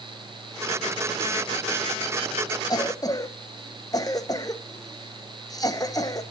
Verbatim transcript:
(no speech)